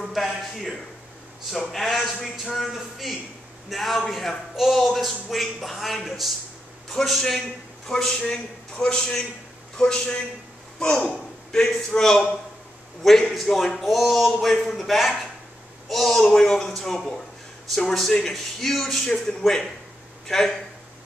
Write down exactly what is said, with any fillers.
back here. So as we turn the feet, now we have all this weight behind us. Pushing, pushing, pushing, pushing, boom! Big throw. Weight is going all the way from the back, all the way over the toe board. So we're seeing a huge shift in weight. Okay?